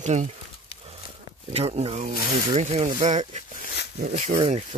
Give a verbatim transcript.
I don't know. Is there anything on the back? No, let's go around the front.